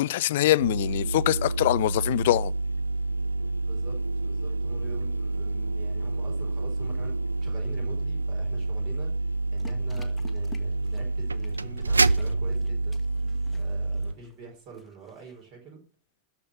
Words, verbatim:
كنت حاسس ان هي من يعني فوكس اكتر على الموظفين بتوعهم. بالظبط بالظبط هما بيقولوا إن- يعني هم اصلا خلاص هم كمان شغالين ريموتلي، فاحنا شغلنا ان احنا ن- ن- نركز ان التيم بتاعنا شغال كويس جدا، آه، مفيش بيحصل من وراه اي مشاكل.